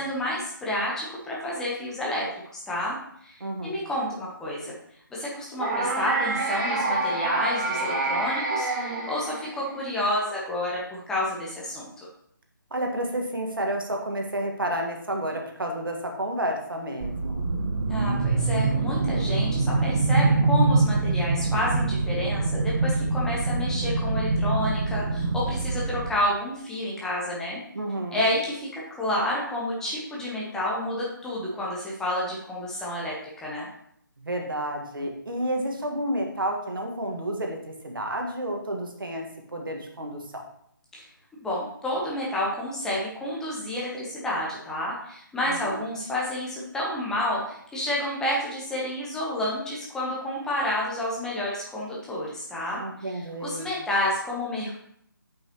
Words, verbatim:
sendo mais prático para fazer fios elétricos, tá? Uhum. E me conta uma coisa, você costuma prestar atenção nos materiais dos eletrônicos ou só ficou curiosa agora por causa desse assunto? Olha, para ser sincera, eu só comecei a reparar nisso agora por causa dessa conversa mesmo. Ah, pois é, muita gente só percebe como os materiais fazem diferença depois que começa a mexer com eletrônica ou precisa trocar algum fio em casa, né? Uhum. É aí que fica claro como o tipo de metal muda tudo quando se fala de condução elétrica, né? Verdade. E existe algum metal que não conduz eletricidade ou todos têm esse poder de condução? Bom, todo metal consegue conduzir eletricidade, tá? Mas alguns fazem isso tão mal que chegam perto de serem isolantes quando comparados aos melhores condutores, tá? Entendi. Os metais como o mercúrio